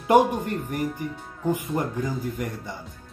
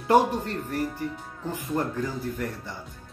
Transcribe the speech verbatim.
todo vivente com sua grande verdade.